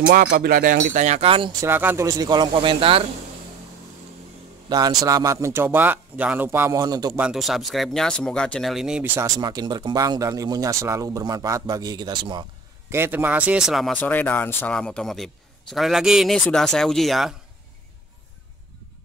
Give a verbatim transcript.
Semua apabila ada yang ditanyakan silakan tulis di kolom komentar. Dan selamat mencoba. Jangan lupa mohon untuk bantu subscribe-nya. Semoga channel ini bisa semakin berkembang dan ilmunya selalu bermanfaat bagi kita semua. Oke, terima kasih, selamat sore dan salam otomotif. Sekali lagi ini sudah saya uji ya.